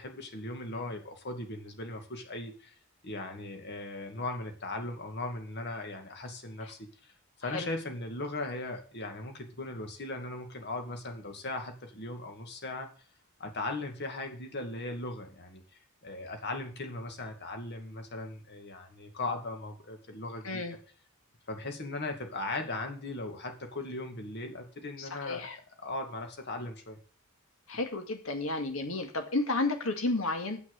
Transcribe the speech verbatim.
باحبش اليوم اللي هو يبقى فاضي بالنسبة لي ما فيهوش أي يعني آآ نوع من التعلُّم أو نوع من إن أنا يعني أحسِّن نَفْسي، فأنا حلو. شايف إن اللغة هي يعني ممكن تكون الوسيلة إن أنا ممكن أقعد مثلًا لو ساعة حتى في اليوم أو نُص ساعة أتعلّم فيها حاجة جديدة اللي هي اللغة، يعني آآ أتعلّم كلمة مثلًا، أتعلّم مثلًا آآ يعني قاعدة مو في اللغة إمم. جديدة، فبحيث إن أنا تبقى عادة عندي لو حتى كل يوم بالليل أبتدي إن أنا صحيح. أقعد مع نَفْسي أتعلّم شوية. حلو جدًا يعني جميل. طَب أنت عندك روتين معيّن؟